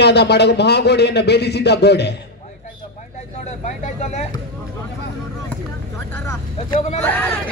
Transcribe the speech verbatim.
ಮಡಗು ಮಹಾಗೋಡೆಯನ್ನು ಭೇದಿಸಿದ್ದ ಗೋಡೆ